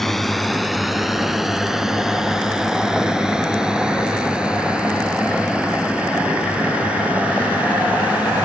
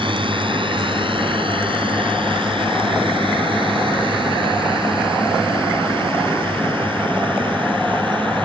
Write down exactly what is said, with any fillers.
(no speech)